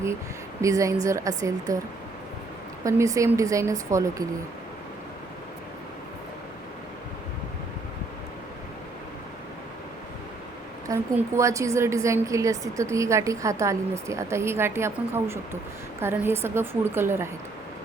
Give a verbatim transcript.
ही design जर असेल तर, पण मी सेम डिझाईनच फॉलो केली आहे. कारण कुंकुवाची जर डिझाईन केली असती तर ही गाठी खाता आली नसती. आता ही गाठी आपण खाऊ शकतो कारण हे सगळं फूड कलर आहेत.